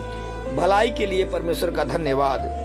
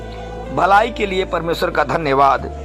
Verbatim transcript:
भलाई के लिए परमेश्वर का धन्यवाद।